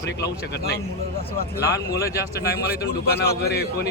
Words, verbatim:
Break लावू शकत नाही. लहान मुलं जास्त टायमाला इथून दुकानं वगैरे कोणी